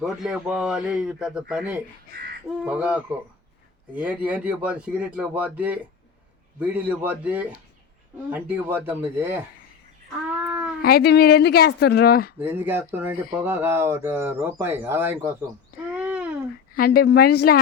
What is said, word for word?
రోడ్లేకి పోవాలి, ఇది పెద్ద పని. పొగాకు ఏంటి ఏంటికి పోద్ది, సిగరెట్లకు పోద్ది, బీడీలకు పోద్ది, అంటికి పోతాం. ఇది అయితే మీరు ఎందుకు వేస్తున్నారు? మీరు ఎందుకు వేస్తున్నారు అంటే పొగాకు రూపాయి ఆదాయం కోసం. అంటే మనుషులు